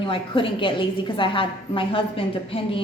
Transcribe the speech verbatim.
I couldn't get lazy because I had my husband depending